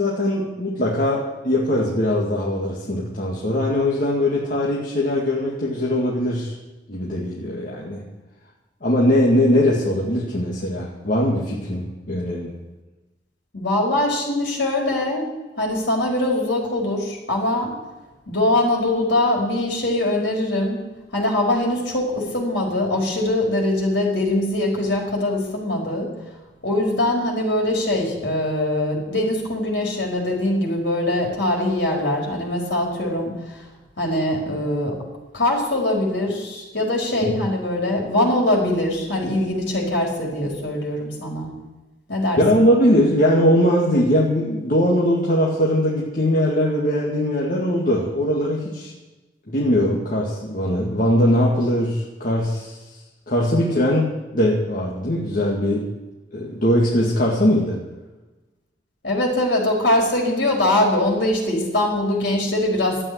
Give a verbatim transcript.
Zaten mutlaka yaparız biraz daha havalar ısındıktan sonra. Hani o yüzden böyle tarihi bir şeyler görmek de güzel olabilir gibi de geliyor yani. Ama ne, ne neresi olabilir ki mesela? Var mı bir fikrin, bir önerin? Vallahi şimdi şöyle, hani sana biraz uzak olur ama Doğu Anadolu'da bir şeyi öneririm. Hani hava henüz çok ısınmadı, aşırı derecede derimizi yakacak kadar ısınmadı. O yüzden hani böyle şey, e, deniz, kum, güneş yerine dediğin gibi böyle tarihi yerler. Hani mesela atıyorum hani e, Kars olabilir ya da Hı şey hani hı. böyle Van olabilir. Hani ilgini çekerse diye söylüyorum sana. Ne Ya dersin? olabilir. Yani olmaz değil. Ya Doğu Anadolu taraflarında gittiğim yerler ve beğendiğim yerler oldu. Oraları hiç bilmiyorum, Kars, Van'ı. Van'da ne yapılır? Kars, Kars'a bir tren de vardı değil mi? Güzel bir e, Doğu Ekspresi Kars'a mıydı? Evet evet, o Kars'a gidiyor da abi onda işte İstanbullu gençleri biraz